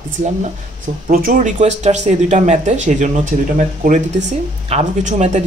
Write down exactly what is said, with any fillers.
দিছিলাম না। সো প্রচুর রিকোয়েস্ট আসছে এই দুইটা ম্যাথে, সেই জন্য হচ্ছে দুইটা ম্যাথ করে দিতেছি। আরও কিছু ম্যাথে